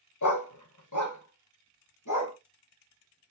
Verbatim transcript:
(no speech)